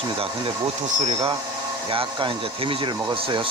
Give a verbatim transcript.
근데 모터 소리가 약간 이제 데미지를 먹었어요.